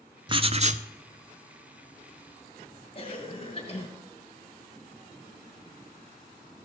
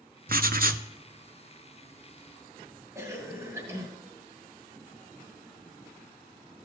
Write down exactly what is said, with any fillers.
(no speech)